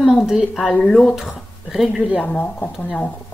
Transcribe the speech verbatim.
Demander à l'autre régulièrement, quand on est en